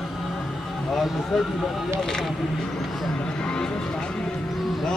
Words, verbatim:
Ah,